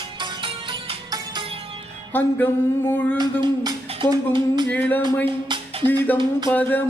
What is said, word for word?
அங்கம் முழுதும் பொங்கும் இளமை இதம் பதம்